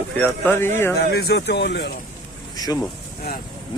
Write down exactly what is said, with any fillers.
Bu fiyatlar iyi ya. Demiz otu oluyor. Şu mu? He.